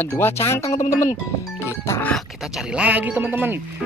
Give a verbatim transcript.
Dua cangkang teman-teman. Kita kita cari lagi teman-teman.